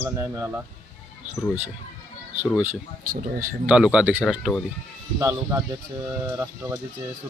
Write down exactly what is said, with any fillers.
न्याय मिळाला. सुरवशी सुरवशी सुरवशी तालुका अध्यक्ष राष्ट्रवादी तालुका अध्यक्ष राष्ट्रवादीचे